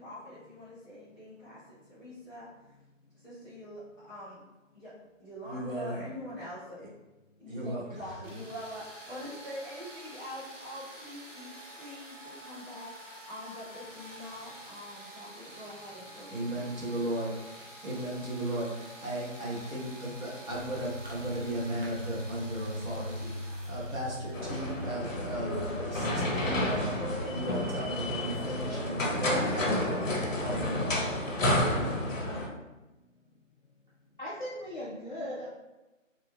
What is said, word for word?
Prophet, if you want to say anything, Pastor Teresa, Sister Yol- um, y- Yolanda, or anyone else. You want to say anything else? All please, please come back. Um, but if not, um, go ahead and amen to the Lord. Amen to the Lord. I, I think that I'm gonna I'm gonna be a man of the under authority. Uh, Pastor T, uh, uh, you want to tell me when you finish? I think we are good.